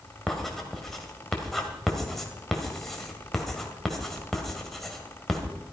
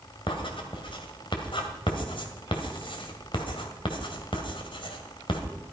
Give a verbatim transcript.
(no speech)